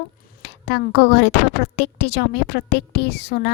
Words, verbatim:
ତାଙ୍କ ଘରେ ଥିବା ପ୍ରତ୍ୟେକଟି ଜମି ପ୍ରତ୍ୟେକଟି ସୁନା